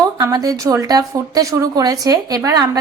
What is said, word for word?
আমাদের ঝোলটা ফুটতে শুরু করেছে। এবার আমরা